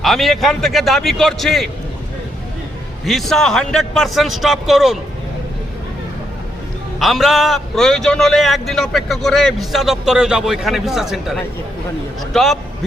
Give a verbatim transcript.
আমি এখান থেকে দাবি করছি ভিসা হান্ড্রেড পার্সেন্ট স্টপ করুন। আমরা প্রয়োজন হলে একদিন অপেক্ষা করে ভিসা দপ্তরেও যাব, এখানে ভিসা সেন্টারে স্টপ